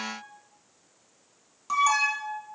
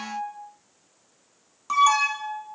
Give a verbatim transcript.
(no speech)